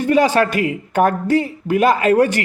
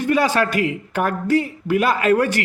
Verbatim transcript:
बिलासाठी कागदी बिलाऐवजी